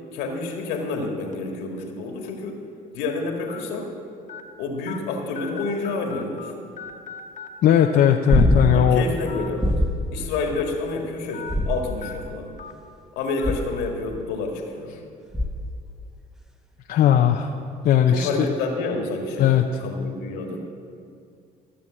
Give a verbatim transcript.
kendi işini kendin halletmen gerekiyormuş gibi oldu. Çünkü diğerlerine bırakırsan o büyük aktörlerin oyuncağı haline geliyorsun. Evet, evet, evet. Hani yani o... Keyifle geliyor. İsrail bir açıklama yapıyor, şey, altın düşüyor falan. Amerika açıklama yapıyor, dolar çıkıyor. Ha, yani işte... Yani sanki şey, evet.